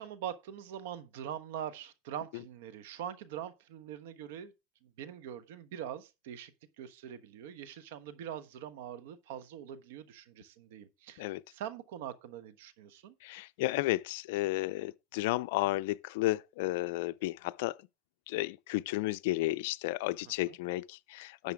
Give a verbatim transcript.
Ama baktığımız zaman dramlar, Hı dram hı. filmleri şu anki dram filmlerine göre benim gördüğüm biraz değişiklik gösterebiliyor. Yeşilçam'da biraz dram ağırlığı fazla olabiliyor düşüncesindeyim. Evet. Sen bu konu hakkında ne düşünüyorsun? Ya, evet, eee, dram ağırlıklı, eee, bir hatta, eee, kültürümüz gereği, işte, acı Hı hı. çekmek,